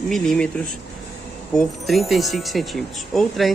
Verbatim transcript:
milímetros por trinta e cinco centímetros, ou